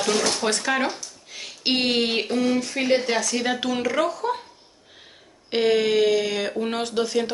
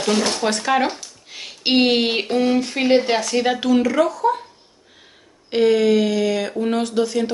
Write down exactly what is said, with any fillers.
atún rojo es caro. Y un filete así de atún rojo, eh, unos doscientos